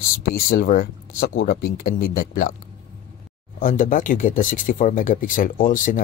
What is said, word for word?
Space Silver, Sakura Pink, and Midnight Black. On the back, you get the sixty-four megapixel all-scenario